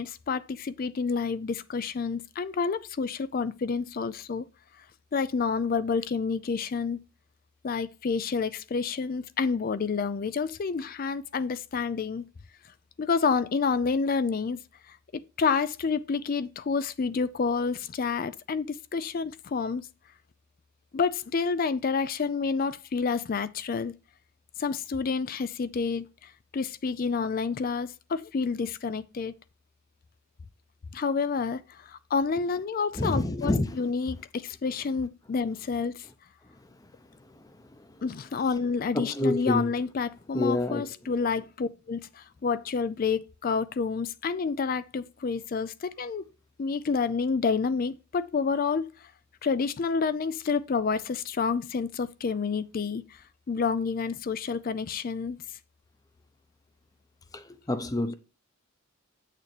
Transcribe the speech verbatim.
participate in live discussions, and develop social confidence also, like non-verbal communication, like facial expressions and body language also enhance understanding, because on in online learnings it tries to replicate those video calls, chats and discussion forms, but still the interaction may not feel as natural. Some students hesitate to speak in online class or feel disconnected. However, online learning also offers unique expression themselves. On additionally, Absolutely. online platform Yeah, offers to like polls, virtual breakout rooms, and interactive quizzes that can make learning dynamic. But overall, traditional learning still provides a strong sense of community, belonging, and social connections. absolutely.